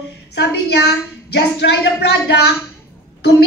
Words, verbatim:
Sabi niya, just try the product.